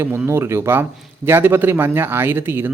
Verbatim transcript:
മുന്നൂറ് രൂപ. ജാതിപത്രി മഞ്ഞ ആയിരത്തി ഇരുന്നൂറ്